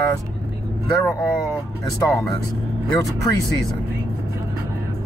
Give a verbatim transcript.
They were all installments. It was a preseason.